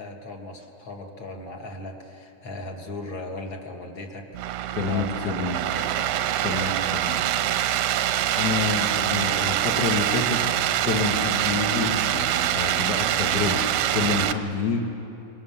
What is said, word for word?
تقعد مع صحابك، تقعد مع أهلك، آه، هتزور والدك أو والدتك. كلامك جميل، كلامك جميل. أنا الفترة اللي فاتت كل ما حد يجي بقى التجربة، كل ما حد يجي